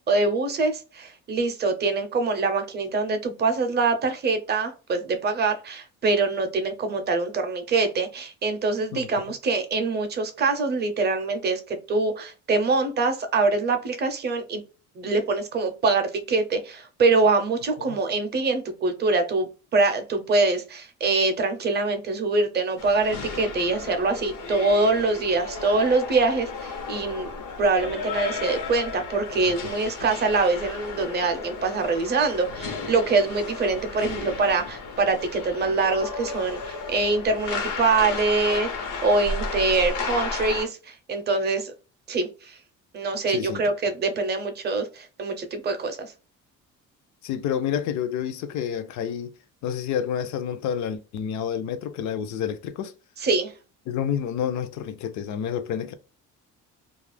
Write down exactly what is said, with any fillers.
o de buses, listo, tienen como la maquinita donde tú pasas la tarjeta, pues de pagar, pero no tienen como tal un torniquete. Entonces, Ujú. digamos que en muchos casos, literalmente es que tú te montas, abres la aplicación y le pones como pagar tiquete, pero va mucho como en ti y en tu cultura. Tú, pra- tú puedes eh, tranquilamente subirte, no pagar el tiquete y hacerlo así todos los días, todos los viajes y probablemente nadie se dé cuenta porque es muy escasa la vez en donde alguien pasa revisando, lo que es muy diferente, por ejemplo, para, para tiquetes más largos que son eh, intermunicipales o intercountries. Entonces, sí, no sé, Sí, yo sí. creo que depende de muchos, de mucho tipo de cosas. Sí, pero mira que yo, yo he visto que acá hay, no sé si alguna vez has montado en la línea O del metro, que es la de buses eléctricos. Sí. Es lo mismo, no, no hay torniquetes. A mí me sorprende que